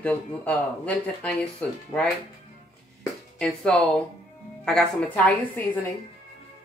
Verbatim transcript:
the uh, Lipton onion soup, right? And so I got some Italian seasoning.